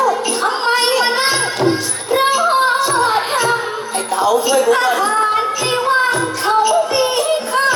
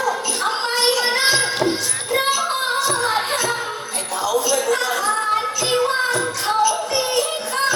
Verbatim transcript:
ทำไมมานั่งรอทำไอ้เต๋าช่วยกูก่อนทหารที่ว่าเขามีค่า